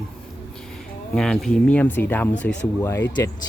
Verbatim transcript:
งานพรีเมียมสีดำสวยๆเจ็ด